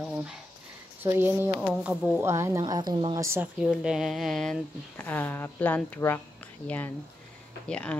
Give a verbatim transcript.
So, yan yung kabuuan ng aking mga succulent uh, plant rock. Yan. Yan.